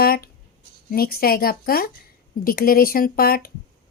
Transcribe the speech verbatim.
part, next आएगा आपका declaration part,